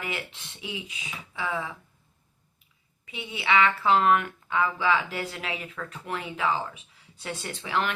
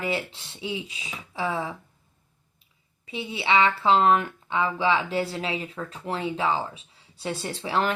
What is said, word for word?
it each uh, piggy icon I've got designated for twenty dollars. So since we only